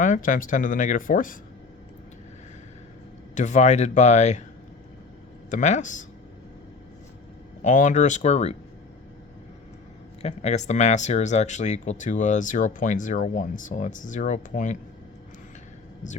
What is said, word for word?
five times ten to the negative fourth divided by the mass, all under a square root. Okay, I guess the mass here is actually equal to uh, zero point zero one, so that's zero point